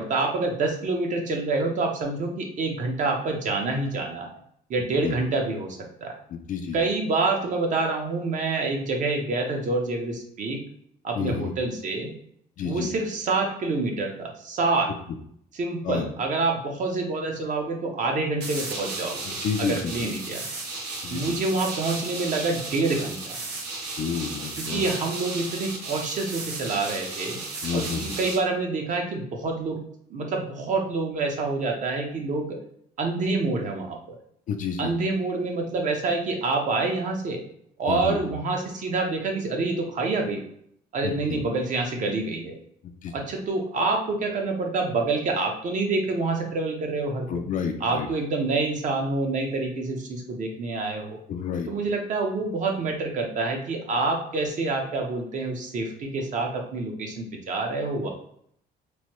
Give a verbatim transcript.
तो आप अगर दस किलोमीटर चल रहे हो तो आप समझो कि एक घंटा आपका जाना ही जाना है या डेढ़ जी, घंटा भी हो सकता है। जी, जी, जी। कई बार तो मैं बता रहा हूँ मैं एक जगह गया था जॉर्ज एवरेस्ट पीक हुँ, अपने हुँ। होटल से, जी, वो जी। सिर्फ़ सात किलोमीटर था, सात ओके। हाँ। सिंपल अगर आप बहुत से ज़्यादा चलाओगे तो आधे घंटे में पहुँच जाओगे, जी, जी, अगर जी, जी। प्लेन गया। जी, जी। मुझे वहाँ पहुँचने में लगा डेढ़ घंटा। हुँ, क्योंकि अच्छा। हम लोग इतने कॉशियस होके चला रहे थे हुँ, और हुँ, हुँ। कई बार हमने देखा है कि बहुत लोग मतलब बहुत लोग ऐसा हो जाता है कि लोग अंधे मोड़ है वहाँ पर। जी, जी। अंधे मोड़ में मतलब ऐसा है कि आप आए यहाँ से हुँ, हुँ। और वहाँ से सीधा आप देखा कि अरे! ये तो खाई आ गई। अरे! नहीं, जी, नहीं बगल से यहाँ से गली गई है। जी, जी। अच्छा तो आपको क्या करना पड़ता है बगल के आप तो नहीं देख रहे वहाँ से ट्रैवल कर रहे हो हर रोज़। राइट, आप राइट, तो एकदम नए इंसान हो, नई तरीके से उस चीज़ को देखने आए हो। तो राइट। मुझे लगता है वो बहुत मैटर करता है कि आप कैसे आप क्या बोलते हैं उस सेफ्टी के साथ अपनी लोकेशन पे जा रहे हो वक़्त